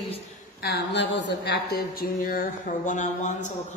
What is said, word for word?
um, levels of active, junior, or one-on-ones, or